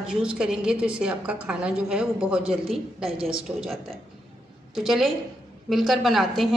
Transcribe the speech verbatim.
Use करेंगे तो इससे आपका खाना जो है वो बहुत जल्दी डाइजेस्ट हो जाता है। तो चले मिलकर बनाते हैं।